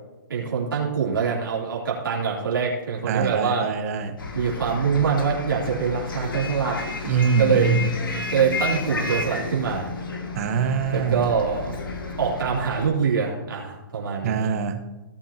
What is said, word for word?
เป็นคนตั้งกลุ่มแล้วกันเอาเอากัปตันก่อนคนแรกเป็นคนที่แบบว่ามีความมุ่งมั่นว่าอยากจะเป็นราชาโจรสลัดก็เลยก็เลยตั้งกลุ่มโจรสลัดขึ้นมาแล้วก็ออกตามหาลูกเรืออ่ะประมาณนี้